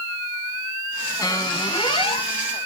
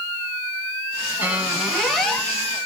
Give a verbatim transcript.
(no speech)